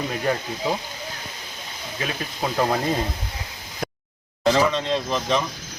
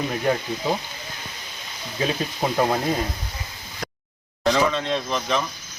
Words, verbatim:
మెజారిటీతో గెలిపించుకుంటామని పెనుగొండ నియోజకవర్గం